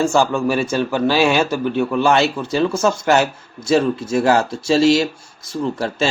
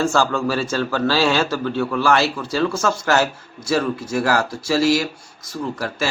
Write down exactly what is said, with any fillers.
Friends, आप लोग मेरे चैनल पर नए हैं तो वीडियो को लाइक और चैनल को सब्सक्राइब जरूर कीजिएगा। तो चलिए शुरू करते हैं।